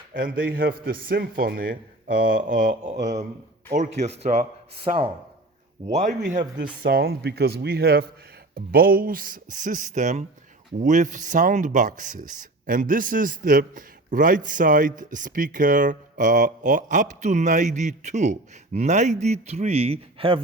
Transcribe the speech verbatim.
and they have the symphony uh, uh, um, orchestra sound. Why we have this sound? Because we have Bose system with sound boxes, and this is the right side speaker uh, up to ninety-two. ninety-three have